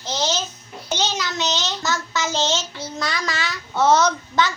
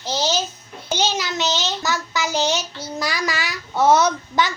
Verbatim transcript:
is dili na may magpalit ning mama og bag